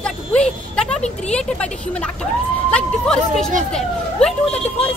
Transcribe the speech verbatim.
that we that have been created by the human activities, like deforestation is there. We do the deforestation.